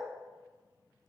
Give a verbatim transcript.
(no speech)